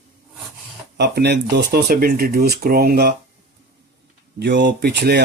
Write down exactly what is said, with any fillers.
अपने दोस्तों से भी इंट्रोड्यूस कराऊंगा जो पिछले